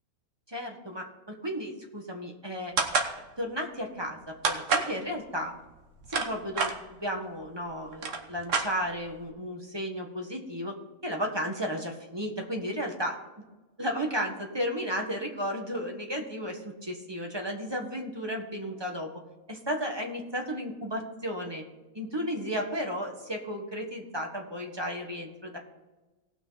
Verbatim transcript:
Certo, ma ma quindi scusami, ehm, tornati a casa poi, perché in realtà se proprio dobbiamo, no, lanciare un un segno positivo, che la vacanza era già finita, quindi in realtà la vacanza terminata, il ricordo negativo è successivo, cioè la disavventura è avvenuta dopo. È stata è iniziato l'incubazione in Tunisia, però si è concretizzata poi già il rientro da